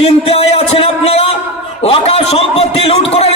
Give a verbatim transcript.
চিন্তায় আছেন আপনারা ওয়াকফ সম্পত্তি লুট করে